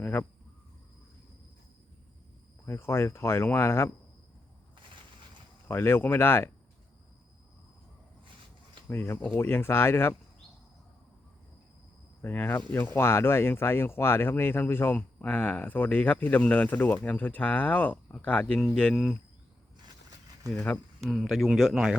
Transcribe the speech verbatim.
นะครับค่อยๆถอยลงมานะครับถอยเร็วก็ไม่ได้นี่ครับโอ้โหเอียงซ้ายด้วยครับเป็นไงครับเอียงขวาด้วยเอียงซ้ายเอียงขวาด้วยครับนี่ท่านผู้ชมอ่าสวัสดีครับที่ดำเนินสะดวกยามเช้าๆอากาศเย็นๆนี่นะครับอืมแต่ยุงเยอะหน่อยครับ